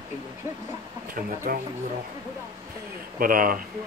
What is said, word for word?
Turn that down a little. But uh,